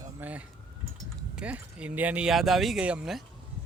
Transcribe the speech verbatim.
અમે કે ઇન્ડિયાની યાદ આવી ગઈ અમને.